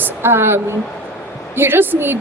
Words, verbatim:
um, you just need